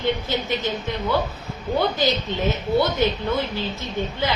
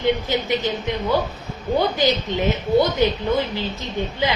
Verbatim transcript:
খেলতে খেলতে ও ও দেখলে ও দেখলো ওই মেয়েটি দেখলো